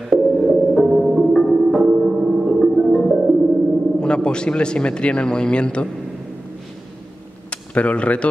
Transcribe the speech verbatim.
Una posible simetría en el movimiento, pero el reto